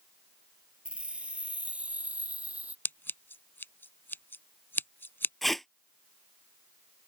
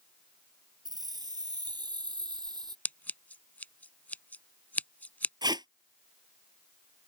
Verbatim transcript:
(no speech)